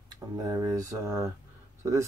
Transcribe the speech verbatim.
And there is, uh, so this